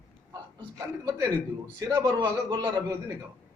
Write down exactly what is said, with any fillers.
ಖಂಡಿತ ಮತ್ತೆ ಏನಿದ್ದು ಸಿರಾ ಬರುವಾಗ ಗೊಲ್ಲ ರಬಿ ನಿಗಮ